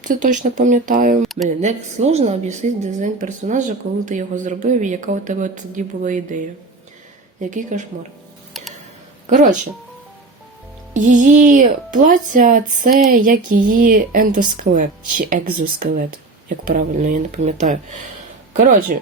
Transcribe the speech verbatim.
Це точно пам'ятаю. Блін, як сложно об'яснити дизайн персонажа, коли ти його зробив і яка у тебе тоді була ідея. Який кошмар. Коротше, її плаття – це як її ендоскелет, чи екзоскелет, як правильно, я не пам'ятаю. Коротше,